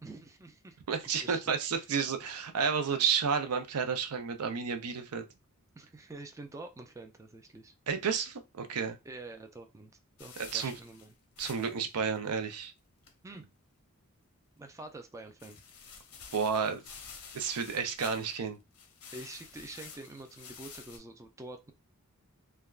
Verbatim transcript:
Weißt du, die so, einfach so ein Schal in meinem Kleiderschrank mit Arminia Bielefeld. Ich bin Dortmund-Fan tatsächlich. Ey, bist du? Okay. Ja, ja, Dortmund. Ja, Dortmund zum, zum Glück nicht Bayern, ehrlich. Hm. Mein Vater ist Bayern-Fan. Boah, es wird echt gar nicht gehen. Ich, schick, ich schenke dem immer zum Geburtstag oder so, so Dortmund.